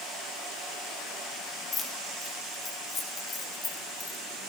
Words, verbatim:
(no speech)